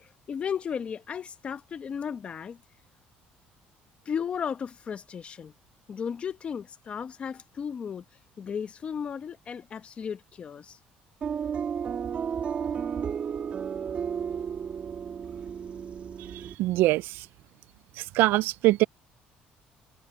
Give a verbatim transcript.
Eventually, I stuffed it in my bag, pure out of frustration. Don't you think scarves have two moods, graceful model and absolute chaos? Yes, scarves pretend